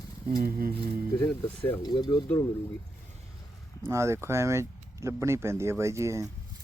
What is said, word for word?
ਹੂੰ ਹੂੰ ਹੂੰ ਕਿਸੇ ਨੇ ਦੱਸਿਆ ਹੋਊਗਾ ਵੀ ਉਧਰੋਂ ਮਿਲੂਗੀ। ਆਹ ਦੇਖੋ ਐਵੇਂ ਲੱਭਣੀ ਪੈਂਦੀ ਹੈ ਬਾਈ ਜੀ ਇਹ।